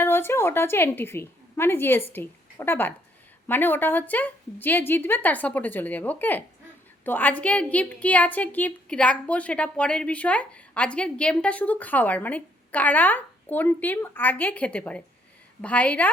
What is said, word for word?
রয়েছে ওটা হচ্ছে এন্ট্রি ফি মানে জিএসটি, ওটা বাদ, মানে ওটা হচ্ছে যে জিতবে তার সাপোর্টে চলে যাবে। ওকে, তো আজকের গিফট কি আছে, গিফট রাখবো সেটা পরের বিষয়। আজকের গেমটা শুধু খাওয়ার, মানে কারা কোন টিম আগে খেতে পারে, ভাইরা